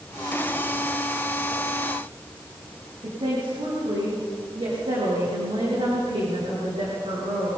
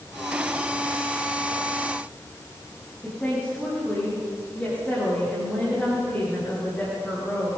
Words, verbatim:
It sank swiftly yet steadily and landed on the pavement of the Deptford Road.